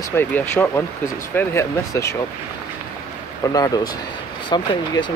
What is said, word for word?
This might be a short one because it's very hit and miss, this shop. Barnardo's. Sometimes you get some